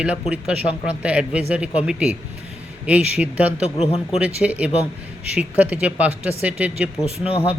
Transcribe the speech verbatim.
জেলা পরীক্ষা সংক্রান্ত অ্যাডভাইজারি কমিটি এই সিদ্ধান্ত গ্রহণ করেছে এবং শিক্ষাতে যে পাঁচটা সেটের যে প্রশ্ন হবে